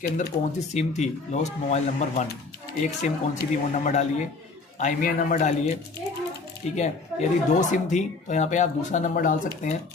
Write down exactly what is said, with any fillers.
के अंदर कौन सी सिम थी लॉस्ट मोबाइल नंबर वन, एक सिम कौन सी थी वो नंबर डालिए, I M E I number डालिए, ठीक है। यदि दो सिम थी तो यहाँ पे आप दूसरा नंबर डाल सकते हैं।